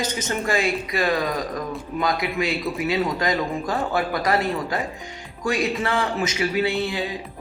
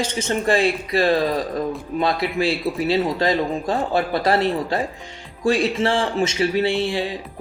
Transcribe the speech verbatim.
इस किस्म का एक मार्केट में एक ओपिनियन होता है लोगों का और पता नहीं होता है, कोई इतना मुश्किल भी नहीं है।